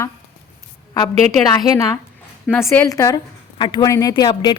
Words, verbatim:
Updated आहे ना? नसेल तर आठवणीने ते अपडेट